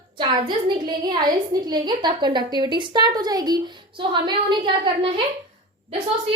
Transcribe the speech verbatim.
Charges निकलेंगे, ions निकलेंगे, तब कंडक्टिविटी स्टार्ट हो जाएगी। सो so, हमें उन्हें क्या करना है, डिसोसिएट